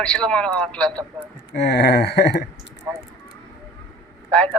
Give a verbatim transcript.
पक्षाला मला वाटलं आता काय